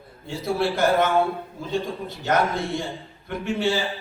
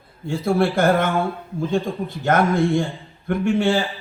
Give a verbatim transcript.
ये तो मैं कह रहा हूँ, मुझे तो कुछ ज्ञान नहीं है, फिर भी मैं